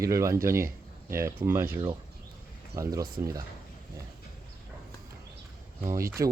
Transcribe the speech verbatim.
이를 완전히 예, 분만실로 만들었습니다. 예. 어, 이쪽